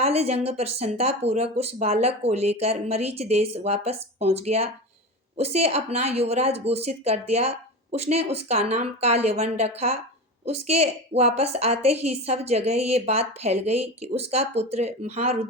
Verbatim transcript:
काल जंग प्रसन्नतापूर्वक उस बालक को लेकर मरीच देश वापस पहुंच गया। उसे अपना युवराज घोषित कर दिया। उसने उसका नाम कालयवन रखा। उसके वापस आते ही सब जगह ये बात फैल गई कि उसका पुत्र महारुद्र